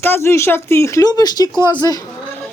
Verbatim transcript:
Казуєш, як ти їх любиш, ті кози.